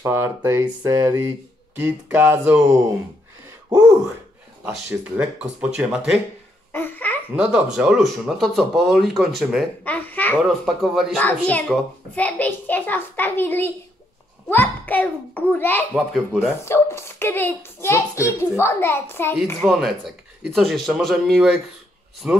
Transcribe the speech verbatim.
czwartej serii Kitka Zoom. Uff, aż się lekko spociłem, a ty? Aha. No dobrze, Olusiu, no to co, powoli kończymy. Aha. Bo rozpakowaliśmy Powiem, wszystko. Żebyście zostawili łapkę w górę. Łapkę w górę. Subskrypcję, Subskrypcję. i dzwoneczek. I dzwoneczek. I coś jeszcze, może miłych snów?